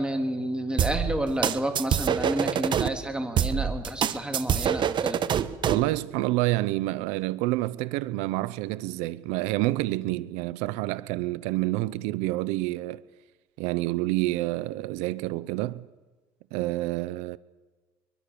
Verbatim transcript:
من من الاهل ولا ادراك مثلا بقى منك ان انت عايز حاجه معينه او انت عايز تطلع حاجه معينه او كده؟ والله سبحان الله، يعني ما أنا كل ما افتكر ما ما اعرفش هي جت ازاي. ما هي ممكن الاتنين يعني بصراحة. لا، كان كان منهم كتير بيقعدوا ي- يعني يقولوا لي آه، ذاكر وكده. آه،